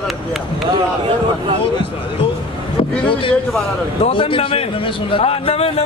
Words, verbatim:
ਦੋ ਤਿੰਨ ਨਵੇਂ ਹਾਂ ਨਵੇਂ